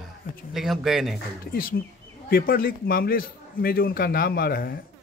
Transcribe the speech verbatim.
अच्छा। लेकिन हम गए नहीं कभी। तो इस पेपर लीक मामले में जो उनका नाम आ रहा है